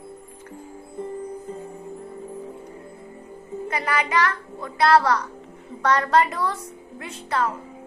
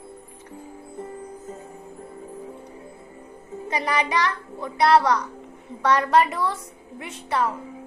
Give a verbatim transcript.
Canada, Ottawa, Barbados, Bridgetown.